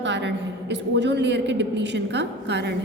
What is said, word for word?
कारण है, इस ओजोन लेयर के डिप्लीशन का कारण है।